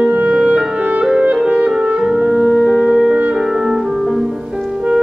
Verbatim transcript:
(no speech)